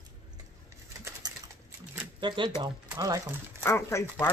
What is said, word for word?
They're good though. I like them. I don't taste barbecue.